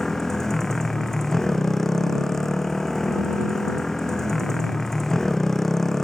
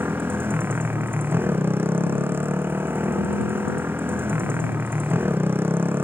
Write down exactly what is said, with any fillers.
(no speech)